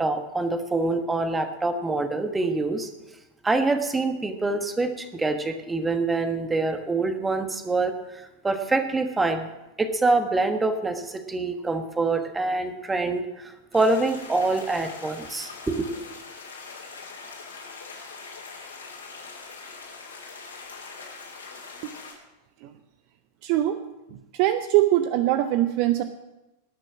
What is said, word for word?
talk on the phone or laptop model they use. I have seen people switch gadget even when their old ones work perfectly fine. It's a blend of necessity, comfort, and trend following all at once. True, trends do put a lot of influence on